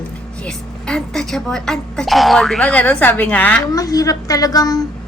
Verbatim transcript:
Yes, untouchable, untouchable. Di ba? Ganun sabi nga. Yung mahirap talagang